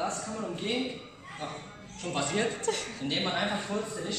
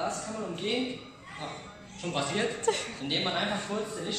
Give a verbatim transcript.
Das kann man umgehen. Ja, schon passiert, indem man einfach kurz